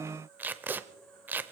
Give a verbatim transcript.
(no speech)